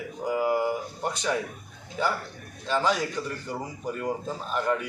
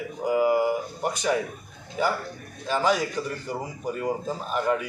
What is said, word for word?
पक्ष आहेत त्या यांना एकत्रित करून परिवर्तन आघाडी